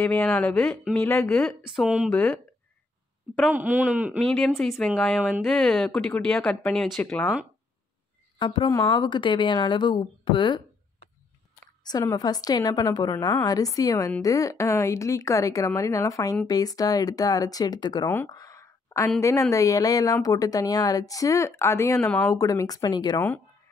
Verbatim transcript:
தேவையான அளவு, மிளகு, சோம்பு, அப்புறம் மூணு மீடியம் சைஸ் வெங்காயம் வந்து குட்டி குட்டியாக கட் பண்ணி வச்சுக்கலாம். அப்புறம் மாவுக்கு தேவையான அளவு உப்பு. ஸோ நம்ம ஃபஸ்ட்டு என்ன பண்ண போகிறோன்னா, அரிசியை வந்து இட்லிக்கு அரைக்கிற மாதிரி நல்லா ஃபைன் பேஸ்ட்டாக எடுத்து அரைச்சி எடுத்துக்கிறோம். அண்ட் தென் அந்த இலையெல்லாம் போட்டு தனியாக அரைச்சி அதையும் அந்த மாவு கூட மிக்ஸ் பண்ணிக்கிறோம்.